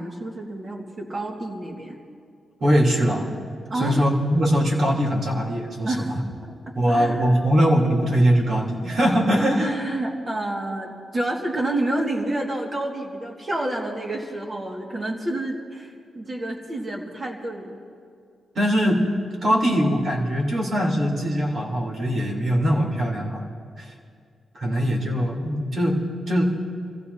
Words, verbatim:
你是不是就没有去高地那边？我也去了，所以说那个时候去高地很炸裂，说实话，我我红人我都不推荐去高地。呃，主要是可能你没有领略到高地比较漂亮的那个时候，可能去的这个季节不太对。但是高地我感觉就算是季节好的话，我觉得也没有那么漂亮啊，可能也就就就